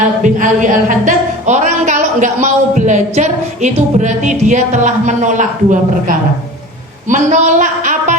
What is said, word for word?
bin Alwi Al-Haddad, orang kalau nggak mau belajar itu berarti dia telah menolak dua perkara. Menolak apa